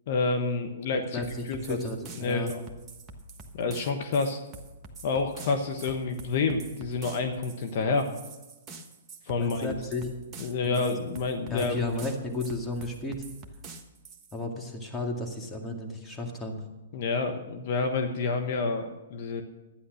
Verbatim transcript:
ähm, Leipzig Leipzig geführt geführt hat. hat. Ja, Ja. genau. Ja, ist schon krass. Auch krass ist irgendwie Bremen, die sind nur einen Punkt hinterher von Mainz Mainz. Leipzig. Ja, mein, Ja, die ja, haben recht eine gute Saison gespielt. Aber ein bisschen schade, dass sie es am Ende nicht geschafft haben. ja, ja, weil die haben ja diese